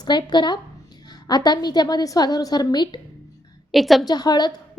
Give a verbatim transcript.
Subscribe करा. आता मी त्यामध्ये स्वादानुसार मीठ, एक चमचा हळद,